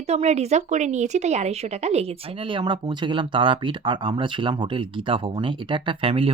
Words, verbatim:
তো আমরা রিজার্ভ করে নিয়েছি, তাই আড়াইশো টাকা লেগেছে। ফাইনালি আমরা পৌঁছে গেলাম তারাপীঠ, আর আমরা ছিলাম হোটেল গীতা ভবনে। এটা একটা ফ্যামিলি